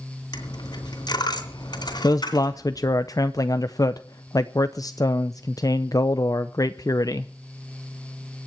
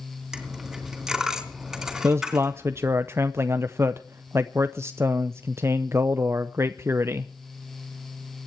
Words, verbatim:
Those blocks which you are trampling underfoot, like worthless stones, contain gold ore of great purity.